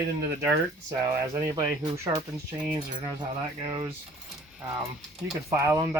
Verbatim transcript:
into the dirt. So as anybody who sharpens chains or knows how that goes, um, you can file them back